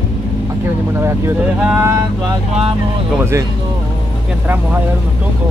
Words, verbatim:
Aquí venimos a navegar, aquí. Dejando al tu amor. ¿Cómo así? Aquí entramos a dar unos trucos.